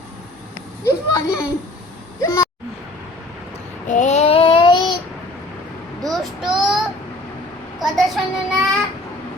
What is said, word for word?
This one. এই দুষ্টু কথা শোনো না,